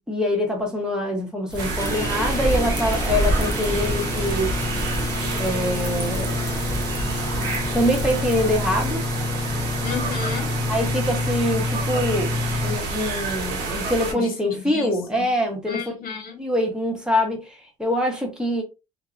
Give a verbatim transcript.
E aí ele tá passando as informações de forma errada e ela tá, ela tá entendendo que é, também tá entendendo errado. Uhum. Aí fica assim, tipo, um, um, um telefone sem fio. É, um telefone sem fio aí, não sabe. Eu acho que